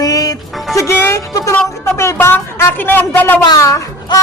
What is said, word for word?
Sige, tutulungan kita, Bebang. Akin na yung dalawa.